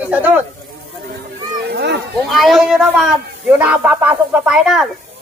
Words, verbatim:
Isa doon. Kung ayaw nyo naman, yun na ang papasok sa final.